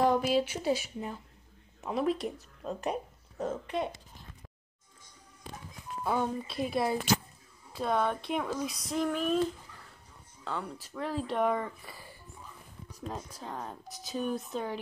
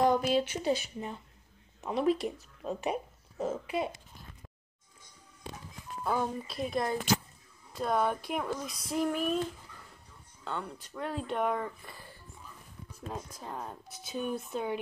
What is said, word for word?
That'll be a tradition now. On the weekends, okay? Okay. Um, okay guys, uh, can't really see me. Um, it's really dark. It's nighttime. It's two thirty.